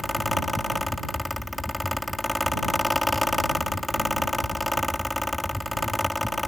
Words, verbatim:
(no speech)